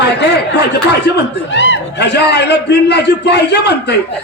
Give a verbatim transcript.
पाहिजे पाहिजे पाहिजे म्हणते ह्याच्या आईला बिनलाची पाहिजे म्हणते